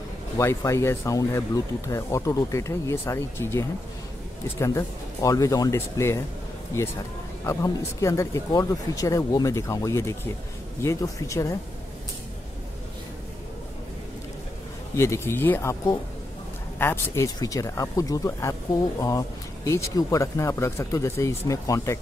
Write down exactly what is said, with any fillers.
Wifi है, sound है, Bluetooth है, ऑटो रोटेट है, ये सारी चीज़ें हैं इसके अंदर। ऑलवेज ऑन डिस्प्ले है ये सारे। अब हम इसके अंदर एक और जो फीचर है वो मैं दिखाऊंगा। ये देखिए, ये जो फीचर है ये देखिए, ये आपको एप्स एज फीचर है। आपको जो जो ऐप को एज के ऊपर रखना है आप रख सकते हो। जैसे इसमें कॉन्टैक्ट